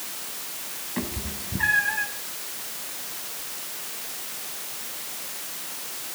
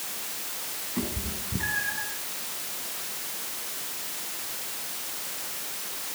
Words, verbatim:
(no speech)